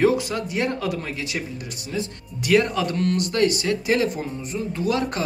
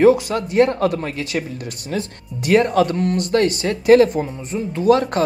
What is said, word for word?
Yoksa diğer adıma geçebilirsiniz. Diğer adımımızda ise telefonumuzun duvar kağıdı